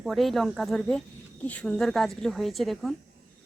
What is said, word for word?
পরেই লঙ্কা ধরবে। কি সুন্দর গাছগুলো হয়েছে দেখুন।